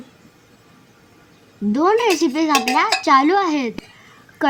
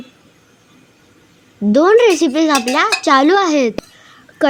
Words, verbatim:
दोन रेसिपीज आपल्या चालू आहेत.